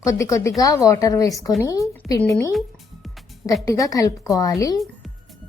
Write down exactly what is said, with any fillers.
కొద్ది కొద్దిగా వాటర్ వేసుకొని పిండిని గట్టిగా కలుపుకోవాలి.